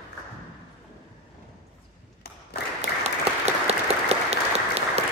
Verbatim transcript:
(no speech)